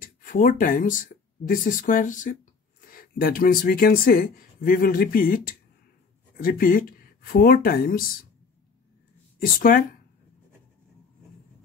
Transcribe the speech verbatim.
four times this square shape. That means we can say we will repeat repeat four times square.